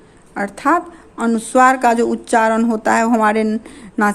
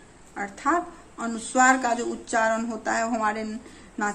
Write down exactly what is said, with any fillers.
अर्थात अनुस्वार का जो उच्चारण होता है वो हमारे